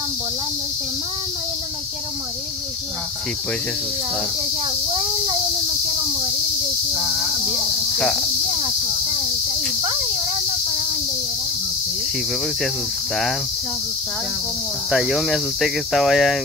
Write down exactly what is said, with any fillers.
Volando ese mano, yo no me quiero morir, decía. Sí, pues se asustaba. Decía, abuela, yo no me quiero morir, decía. Ah, bien. Ja. Bien asustada. Y va llorando, paraban de llorar. Sí, fue porque se asustaron. Se asustaron como... Hasta yo me asusté que estaba allá en